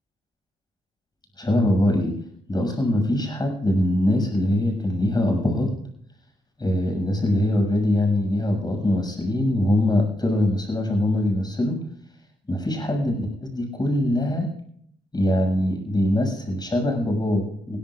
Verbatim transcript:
شبه بابا إيه؟ ده أصلا مفيش حد من الناس اللي هي كان ليها أبهات، آه، الناس اللي هي اوريدي يعني ليها أبهات ممثلين وهم طلعوا يمثلوا عشان هم بيمثلوا. مفيش حد من الناس دي كلها يعني بيمثل شبه باباه.